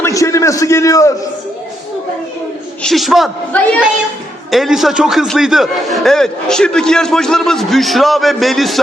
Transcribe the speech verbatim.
kelimesi geliyor. Şişman. Zayıf. Elisa çok hızlıydı. Evet, şimdiki yarışmacılarımız Büşra ve Melisa.